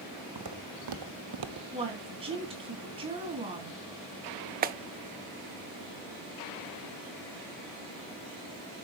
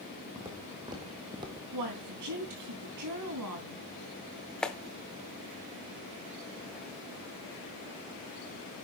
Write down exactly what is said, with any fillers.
What does Jim keep a journal on?